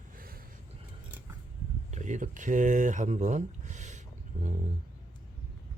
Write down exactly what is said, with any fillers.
자, 이렇게 한번 음,